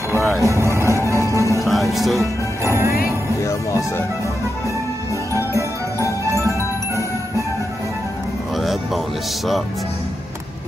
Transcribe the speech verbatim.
Right. Times two. Yeah, I'm all set. Oh, that bonus sucked.